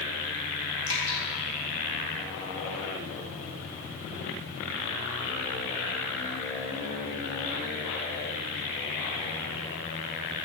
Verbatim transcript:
(no speech)